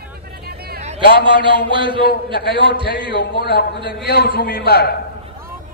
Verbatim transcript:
Kama una uwezo miaka yote hiyo, mbona hakujengia uchumi imara?